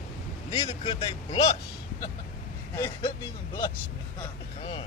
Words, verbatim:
Neither could they blush. They couldn't even blush, man.